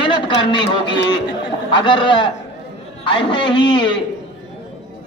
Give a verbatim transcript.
मेहनत करनी होगी। अगर ऐसे ही